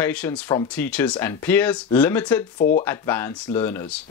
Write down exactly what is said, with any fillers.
Patients from teachers and peers, limited for advanced learners.